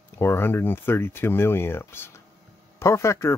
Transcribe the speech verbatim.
or one hundred thirty-two milliamps. Power factor